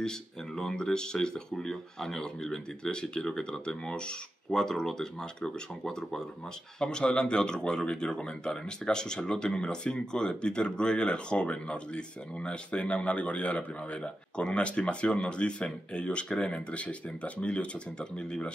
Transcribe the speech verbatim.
en Londres, seis de julio, año dos mil veintitrés, y quiero que tratemos cuatro lotes más, creo que son cuatro cuadros más. Vamos adelante a otro cuadro que quiero comentar. En este caso es el lote número cinco de Peter Bruegel el Joven, nos dicen. Una escena, una alegoría de la primavera. Con una estimación, nos dicen, ellos creen entre seiscientas mil y ochocientas mil libras